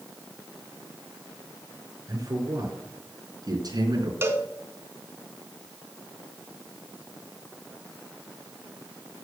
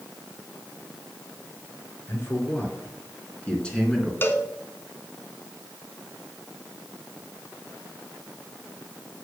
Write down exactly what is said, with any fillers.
And for what? The attainment of